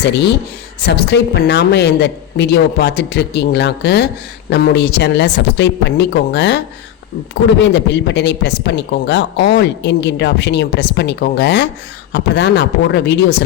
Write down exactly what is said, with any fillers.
சரி, சப்ஸ்கிரைப் பண்ணாமல் இந்த வீடியோவை பார்த்துட்ருக்கீங்களாக்கு நம்முடைய சேனலை சப்ஸ்கிரைப் பண்ணிக்கோங்க. கூடவே இந்த பெல் பட்டனை ப்ரெஸ் பண்ணிக்கோங்க. ஆல் என்கின்ற ஆப்ஷனையும் ப்ரெஸ் பண்ணிக்கோங்க. அப்போ தான் நான் போடுற வீடியோஸ்